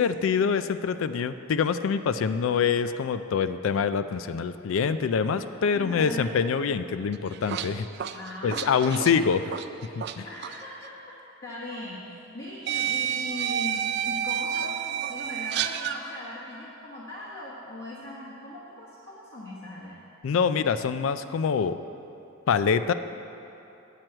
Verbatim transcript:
divertido, es entretenido. Digamos que mi pasión no es como todo el tema de la atención al cliente y lo demás, pero me desempeño bien, que es lo importante. Pues aún sigo. Está bien. Mire, ¿y cómo son por lo general las como tal o, o esas, cómo, cómo, cómo son esas? No, mira, son más como paleta